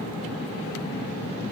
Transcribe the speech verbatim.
(no speech)